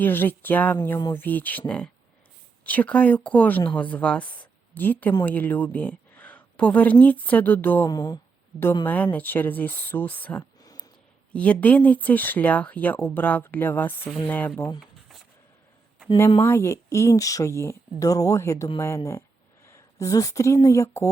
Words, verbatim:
і життя в ньому вічне. Чекаю кожного з вас, діти мої любі, поверніться додому, до мене через Ісуса. Єдиний цей шлях я обрав для вас в небо. Немає іншої дороги до мене. Зустріну я